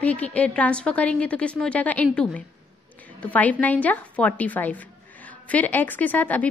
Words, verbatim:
Transfer करेंगे तो किस में हो जाएगा, इनटू में, तो फाइव नाइन जा फोर्टी फाइव। फिर x के साथ अभी